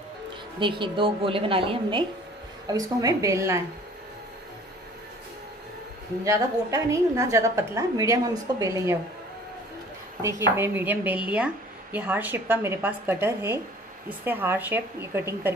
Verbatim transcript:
देखिए दो गोले बना लिए हमने। अब इसको हमें बेलना है। ज़्यादा मोटा नहीं ना ज़्यादा पतला, मीडियम हम इसको बेलेंगे। अब देखिए मैंने मीडियम बेल लिया। ये हार्ट शेप का मेरे पास कटर है, इससे हार्ट शेप ये कटिंग करके